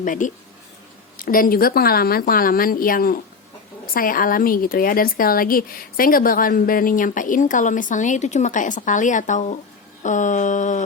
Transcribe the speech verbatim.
pribadi dan juga pengalaman-pengalaman yang saya alami gitu ya. Dan sekali lagi saya nggak bakalan berani nyampein kalau misalnya itu cuma kayak sekali atau uh,